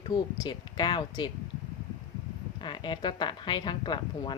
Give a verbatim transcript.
ทูบเจ็ดเก้าเจ็ดอ่าแอดก็ตัดให้ทั้งกลับหัว